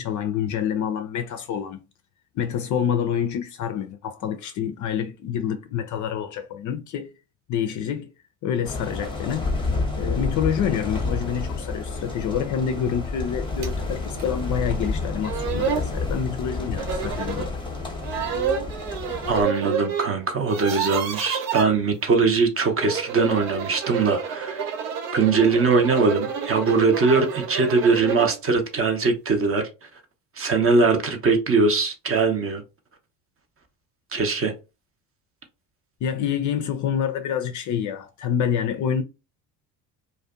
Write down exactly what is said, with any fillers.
alan, güncelleme alan, metası olan. Metası olmadan oyun çünkü sarmıyor. Haftalık işte aylık, yıllık metaları olacak oyunun ki değişecek. Öyle saracak beni. E, mitoloji oynuyorum. Mitoloji beni çok sarıyor strateji olarak. Hem de görüntü ve görüntü kalitesi falan bayağı gelişti animasyonlar vesaire. Ben mitoloji oynuyorum strateji olarak. Anladım kanka, o da güzelmiş. Ben mitolojiyi çok eskiden oynamıştım da güncelini oynamadım. Ya bu Red Alert ikiye de bir remastered gelecek dediler. Senelerdir bekliyoruz. Gelmiyor. Keşke. Ya E A Games o konularda birazcık şey ya. Tembel yani oyun